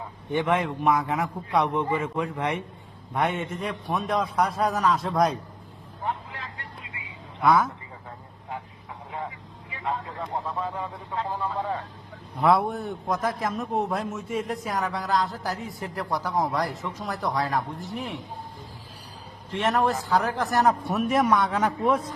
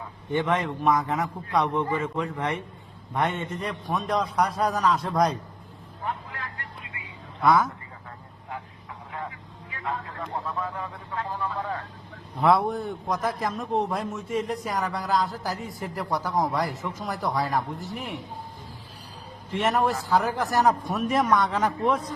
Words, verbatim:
এ ভাই মা কেনা খুব কাউ করে কোচ ভাই ভাই এটা যে ফোন দেওয়ার সাথে সাথে যেন আসে ভাই। হ্যাঁ হ্যাঁ ওই কথা কেমন কো ভাই মুই তো এলে চেংরা ব্যাংরা আসে তারই সেট দিয়ে কথা কম ভাই, সব সময় তো হয় না বুঝিস নি তুই না ওই সারের কাছে না ফোন দিয়ে মা গানা কোচ